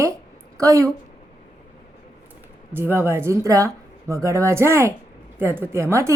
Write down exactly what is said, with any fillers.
કહ્યું. જેવા વાજિંત્રા વગાડવા જાય ત્યાં તો તેમાંથી